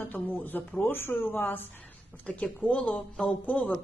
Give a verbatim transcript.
Тому запрошую вас в таке коло наукове,